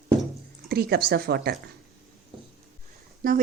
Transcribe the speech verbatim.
three cups of water.